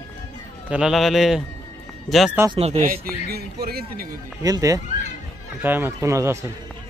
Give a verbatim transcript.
त्याला लागायले जास्त असणार ते गेलते काय माहित कोणाचं असेल.